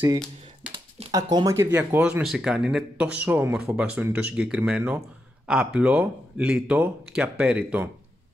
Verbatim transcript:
Ακόμα και διακόσμηση κάνει. Είναι τόσο όμορφο μπαστούνι το συγκεκριμένο. Απλό, λιτό και απέριτο.